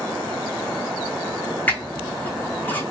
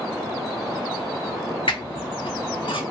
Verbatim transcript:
(no speech)